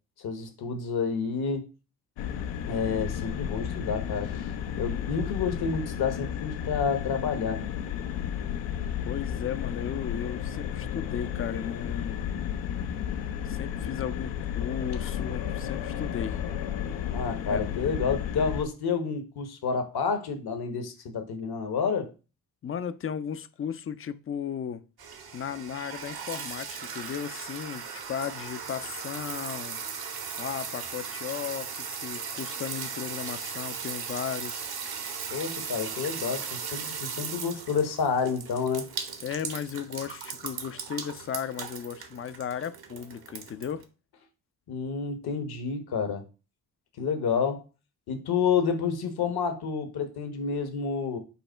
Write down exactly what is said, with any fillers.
seus estudos aí. É sempre bom estudar, cara. Eu nunca gostei muito de estudar, sempre fui pra trabalhar. Pois é, mano, eu, eu sempre estudei, cara. Eu não, sempre fiz algum curso, sempre estudei. Ah, É, cara, que legal. Então, você tem algum curso fora a parte, além desse que você tá terminando agora? mano, eu tenho alguns cursos, tipo, na, na área da informática, entendeu? Assim, pra digitação, ah, pacote Office, curso também de programação, tenho vários. Poxa, cara, que legal. Você sempre, você sempre gostou dessa área, então, né? É, mas eu gosto, tipo, eu gostei dessa área, mas eu gosto mais da área pública, entendeu? Hum, entendi, cara. Que legal. E tu, depois de se formar, tu pretende mesmo